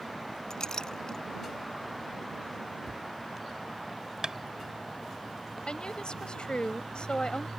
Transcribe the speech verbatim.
I knew this was true, so I opened